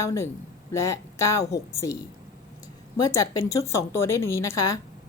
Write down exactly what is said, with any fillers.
าหนึ่งและเก้าหกสี่เมื่อจัดเป็นชุดสองตัวได้อย่างนี้นะคะ